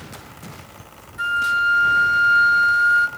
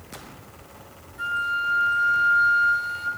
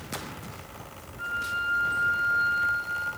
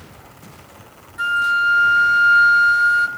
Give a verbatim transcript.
(no speech)